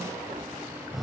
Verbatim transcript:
(no speech)